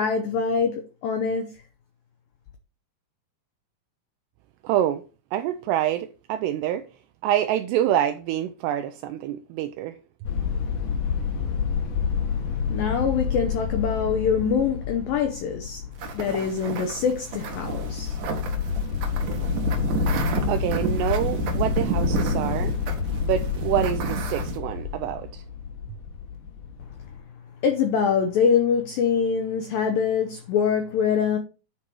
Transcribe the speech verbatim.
right vibe on it. Oh, I heard Pride. I've been there. I, I do like being part of something bigger. Now we can talk about your moon and Pisces, that is in the sixth house. Okay, I know what the houses are, but what is the sixth one about? It's about daily routines, habits, work rhythm.